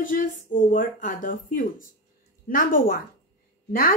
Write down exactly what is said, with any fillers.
over other fuels. Number one, natural